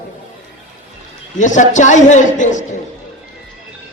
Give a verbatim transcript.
ये सच्चाई है इस देश की।